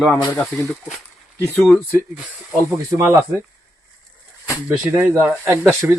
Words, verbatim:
আমাদের কাছে কিন্তু কিছু অল্প কিছু মাল আছে, বেশি নেই, যা এক দেড়শো পিস